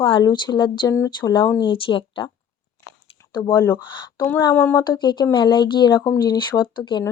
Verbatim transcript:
আলু ছোলার জন্য ছোলাও নিয়েছি একটা। তো বলো তোমরা আমার মতো কে কে মেলায় গিয়ে এরকম জিনিসপত্র কেনো?